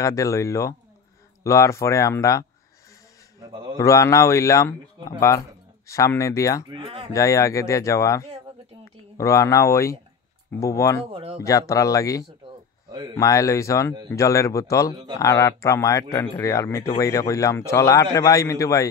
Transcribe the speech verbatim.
টাকা দিয়ে লইল লওয়ার পরে আমরা রওনা হইলাম আবার সামনে দিয়া যাই আগে দিয়ে যাওয়ার রওনা হই ভুবন যাত্রার লাগি মায়ে লইছন জলের বোতল আর আটটা মায়ের টেন্টারি আর মিটু ভাইরা কইলাম চল আটরে ভাই মিটু ভাই